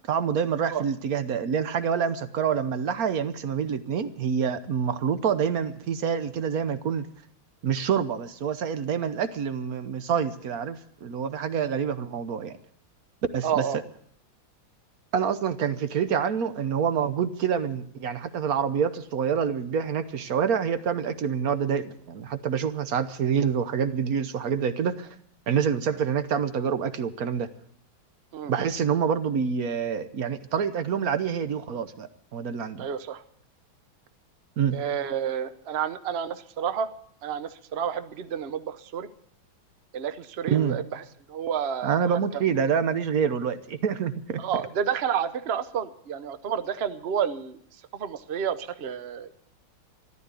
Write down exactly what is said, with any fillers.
طعمه دايما رايح في الاتجاه ده، اللي هي الحاجه ولا مسكره ولا مملحه، هي ميكس ما بين الاثنين، هي مخلوطه دايما في سائل كده زي ما يكون مش شوربه بس هو سائل، دايما الاكل مصايز كده، عارف اللي هو في حاجه غريبه في الموضوع يعني. بس أوه. بس انا اصلا كان فكرتي عنه ان هو موجود كده من يعني حتى في العربيات الصغيره اللي بتبيع هناك في الشوارع، هي بتعمل اكل من النوع ده دايما يعني، حتى بشوفها ساعات في ريلز وحاجات فيديوز وحاجات زي كده، الناس اللي بتسافر هناك تعمل تجارب اكل والكلام ده. بحس ان هم برضو بي يعني طريقه اكلهم العاديه هي دي وخلاص بقى، هو ده اللي عندهم. ايوه صح. آه انا عن انا عن نفسي بصراحه انا عن نفسي بصراحه بحب جدا المطبخ السوري، الاكل السوري بحس ان هو انا بموت فيه، ده ده ماليش غيره دلوقتي. اه ده دخل على فكره اصلا يعني يعتبر دخل جوه الثقافه المصريه بشكل